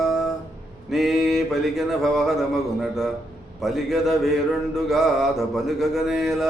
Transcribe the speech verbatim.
నీ పలికిన భవహరమగునట పలికద వేరుండుగాధ పలుకగనేల